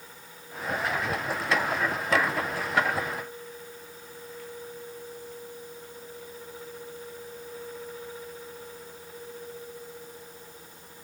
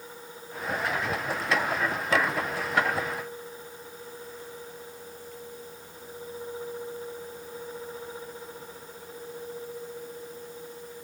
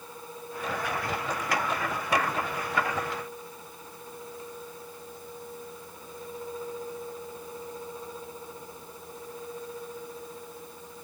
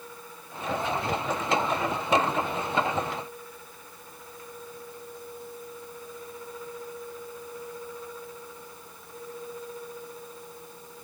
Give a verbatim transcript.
(no speech)